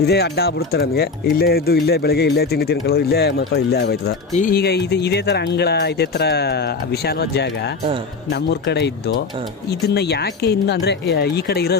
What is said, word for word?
ಇದೇ ಅಡ್ಡ ಆಗ್ಬಿಡುತ್ತೆ ನಮಗೆ. ಇಲ್ಲೇ ಇದ್ದು ಇಲ್ಲೇ ಬೆಳಗ್ಗೆ ಇಲ್ಲೇ ತಿಂಡಿ ತಿನ್ಕೊಳ್ಳೋದು, ಇಲ್ಲೇ ಮಕ್ಕಳು ಇಲ್ಲೇ ಆಗೋಯ್ತದ. ಈಗ ಇದು ಇದೇ ತರ ಅಂಗಳ, ಇದೇ ತರ ವಿಶಾಲವಾದ ಜಾಗ ನಮ್ಮೂರ್ ಕಡೆ ಇದ್ದು, ಇದನ್ನ ಯಾಕೆ ಇನ್ನು ಅಂದ್ರೆ ಈ ಕಡೆ ಇರೋ